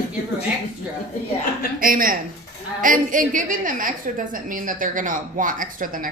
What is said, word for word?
Give her extra. Yeah. Amen. And and giving them extra doesn't mean that they're gonna want extra the next